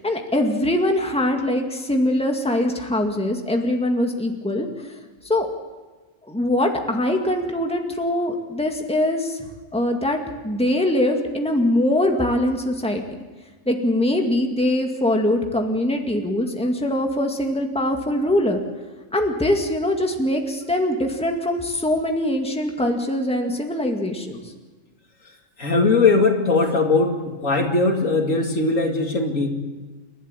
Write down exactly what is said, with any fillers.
and everyone had like similar sized houses, everyone was equal. So what I concluded through this is uh, that they lived in a more balanced society. Like maybe they followed community rules instead of a single powerful ruler, and this you know just makes them different from so many ancient cultures and civilizations. Have you ever thought about why their, uh, their civilization did?